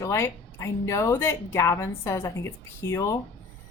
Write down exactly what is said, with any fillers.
electrolyte. I know that Gavin says, I think it's Peel,